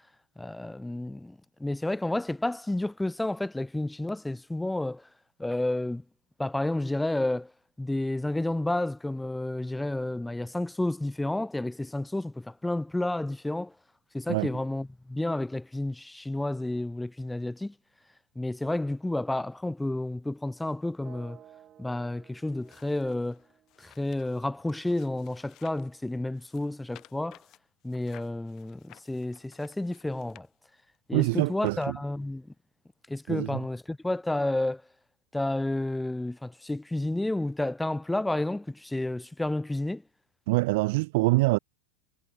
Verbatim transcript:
Hem, mais c'est vrai qu'en vrai, c'est pas si dur que ça, en fait, la cuisine chinoise, c'est souvent, heu heu, bah, par exemple, je dirais, heu, des ingrédients de base comme, heu, je dirais, heu, bah, il y a cinq sauces différentes et avec ces cinq sauces, on peut faire plein de plats différents. C'est ça qui est Ouais. vraiment bien avec la cuisine chinoise et ou la cuisine asiatique. Mais c'est vrai que du coup, bah, pa après on peut on peut prendre ça un peu comme, heu, bah, quelque chose de très, heu, très, heu, rapproché dans dans chaque plat vu que c'est les mêmes sauces à chaque fois. Mais, heu, c'est c'est c'est assez différent en vrai. Et Oui, est-ce c'est que ça, toi tu parce que as, mmh, est-ce que vas-y, dis-moi. pardon, est-ce que toi tu as, heu, tu as, heu, enfin tu sais cuisiner ou tu as tu as un plat par exemple que tu sais, heu, super bien cuisiner? Ouais, alors juste pour revenir, heu